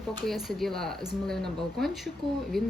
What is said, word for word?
Поки я сиділа з малим на балкончику, він